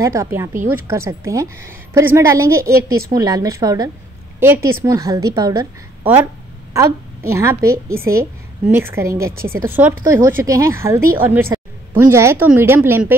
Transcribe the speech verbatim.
है तो आप यहाँ पे यूज कर सकते हैं। फिर इसमें डालेंगे एक टीस्पून लाल मिर्च पाउडर, एक टीस्पून हल्दी पाउडर और अब यहाँ पे इसे मिक्स करेंगे अच्छे से। तो सॉफ्ट तो हो चुके हैं, हल्दी और मिर्च भुन जाए तो मीडियम फ्लेम पे